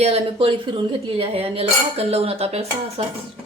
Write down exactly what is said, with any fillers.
याला मी पळी फिरून घेतलेली आहे आणि याला झाकण लावून आता आपल्याला सहा सात